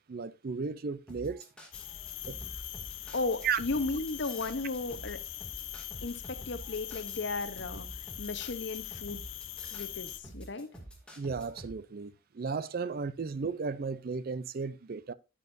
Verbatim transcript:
like to rate your plates. Oh, you mean the one who uh, inspect your plate like they are uh, Michelin food critics, right? Yeah, absolutely. Last time aunties looked at my plate and said, "Beta."